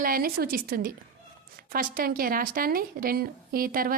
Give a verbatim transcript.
అని సూచిస్తుంది. ఫస్ట్ అంకె రాష్ట్రాన్ని, రెండు ఈ తర్వాత